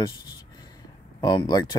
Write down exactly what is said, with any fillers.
Um, like